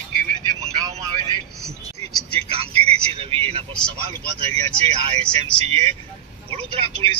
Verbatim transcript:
કેવી રીતે મંગાવવામાં આવે છે જે કામગીરી છે રવિ એના પર સવાલ ઉભા થઈ રહ્યા છે. આ એસએમસીએ વડોદરા પોલીસ